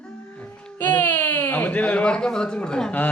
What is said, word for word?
അമ്മച്ചി